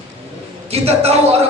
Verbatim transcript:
Kita tahu orang